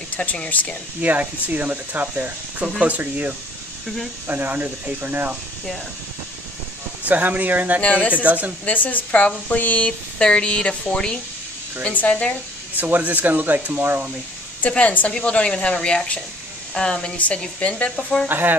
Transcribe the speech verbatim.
touching your skin. Yeah, I can see them at the top there, mm-hmm. closer to you. Mm-hmm. And they're under the paper now. Yeah. So how many are in that no, cage? This a is, dozen? This is probably thirty to forty Great. Inside there. So what is this going to look like tomorrow on me? Depends. Some people don't even have a reaction. Um, and you said you've been bit before? I have.